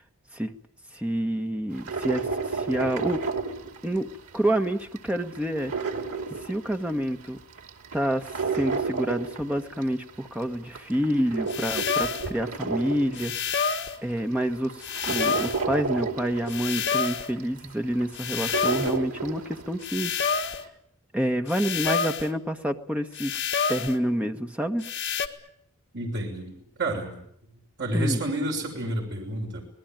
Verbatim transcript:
Se, se, se, é- se a, o- no- cruamente o que eu quero dizer é, se o casamento está sendo segurado só basicamente por causa de filho, para criar família, é, mas os, o- os pais, meu pai e a mãe, estão infelizes ali nessa relação, realmente é uma questão que é, vale mais a pena passar por esse término mesmo, sabe? Entende? Cara, olha, Hum, respondendo a sua primeira pergunta.